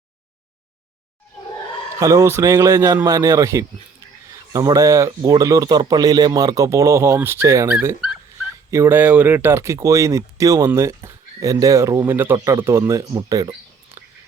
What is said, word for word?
Hello സ്നേഹികളെ, ഞാൻ മാനിയ റഹീം. നമ്മുടെ Gudalur തൊർപ്പള്ളിയിലെ Marco Polo home stay ആണിത്. ഇവിടെ ഒരു ടർക്കി കോഴി നിത്യവും വന്ന് എൻ്റെ റൂമിൻ്റെ തൊട്ടടുത്ത് വന്ന് മുട്ടയിടും.